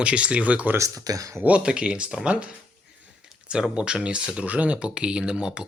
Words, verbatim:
У числі використати ось такий інструмент. Це робоче місце дружини, поки її нема, поки